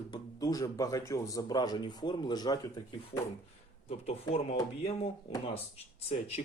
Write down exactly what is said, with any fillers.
Дуже багатьох зображень форм лежать у таких форм. Тобто форма об'єму у нас це